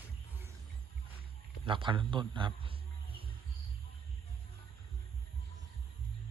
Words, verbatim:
หลักพันต้นๆนะครับ